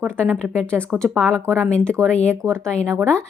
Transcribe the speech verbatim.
కూరతో అయినా ప్రిపేర్ చేసుకోవచ్చు. పాలకూర, మెంతికూర ఏ కూరతో అయినా కూడా